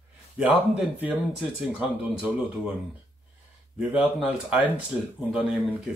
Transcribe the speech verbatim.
Wir haben den Firmensitz im Kanton Solothurn. Wir werden als Einzelunternehmen geführt.